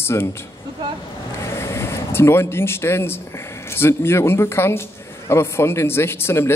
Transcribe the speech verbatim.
sind. Super. Die neuen Dienststellen sind mir unbekannt, aber von den sechzehn im letzten